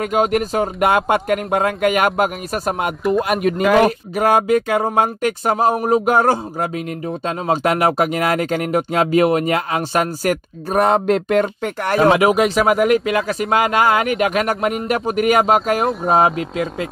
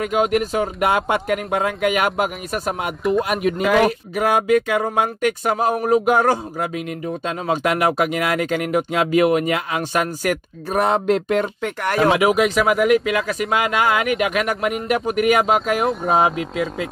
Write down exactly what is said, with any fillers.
Ikaw dili sor, dapat kaning barangay Habag ang isa sa maadtuan yun nimo. Grabe ka romantic sa maong lugar oh. Grabe nindutan no, magtanaw kag ginani kanindot nga view niya ang sunset. Grabe perfect ayo. Madugay sa madali pila ka semana ani daghan nagmaninda po diri ba kayo. Grabe perfect.